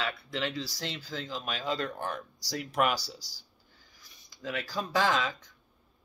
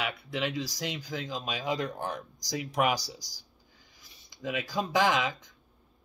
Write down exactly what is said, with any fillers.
Then I do the same thing on my other arm, same process. Then I come back,